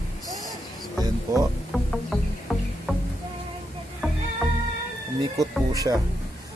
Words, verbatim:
So, ayan po. Umikot po siya.